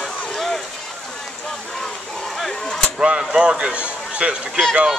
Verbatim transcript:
Brian Vargas sets to kick off.